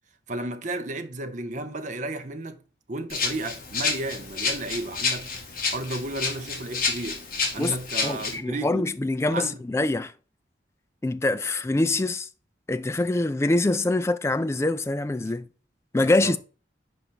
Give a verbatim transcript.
فلمّا تلاقي لعيب زي بلينجهام بدأ يريّح منّك وأنت فريقك مليان، مليان لعيبة، عندك أردا جولر اللي أنا شايفه لعيب كبير، عندك بُص، هو الحوار مش بريزو، بلينجهام بس اللي عن مريّح، أنت فينيسيوس، أنت فاكر فينيسيوس السنة اللي فاتت كان عامل إزاي والسنة دي عامل إزاي؟ ما جاش. آه،